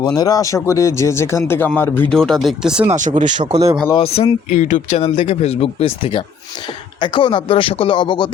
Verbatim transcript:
বোনেরা, আশা করি যে যেখান থেকে আমার ভিডিওটা দেখতেছেন আশা করি সকলে ভালো আছেন, ইউটিউব চ্যানেল থেকে, ফেসবুক পেজ থেকে। এখন আপনারা সকলে অবগত